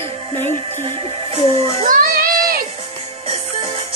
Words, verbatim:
ninety-four.